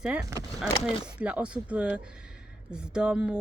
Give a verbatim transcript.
A to jest dla osób z domu